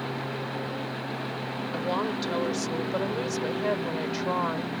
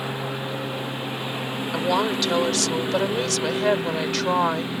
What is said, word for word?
I want to tell her so, but I lose my head when I try.